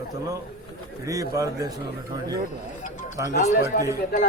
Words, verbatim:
గతంలో ఇడీ భారతదేశంలో ఉన్నటువంటి కాంగ్రెస్ పార్టీ